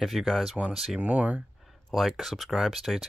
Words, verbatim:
If you guys want to see more, like, subscribe, stay tuned.